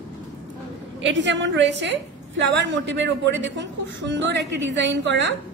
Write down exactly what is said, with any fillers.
এটি যেমন রয়েছে ফ্লাওয়ার মোটিভের উপরে, দেখুন খুব সুন্দর একটি ডিজাইন করা।